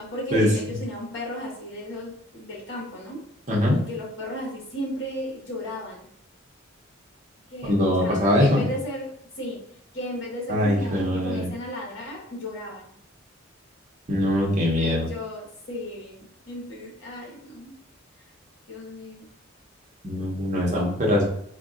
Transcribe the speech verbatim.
Porque dicen que Pues, tenían perros así de esos del campo, ¿no? Y ajá, que los perros así siempre lloraban. Que, o cuando sea, pasaba que en vez eso. de ser, sí, que en vez de ser como Ay, que, hijo de que madre. comiencen a ladrar, lloraban. No, qué Entonces miedo. yo, sí, entonces, ay, no, Dios mío. No, no, esas peras.